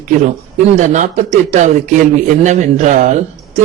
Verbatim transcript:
இந்த நாற்பத்தி எட்டாவது கேள்வி என்னவென்றால்,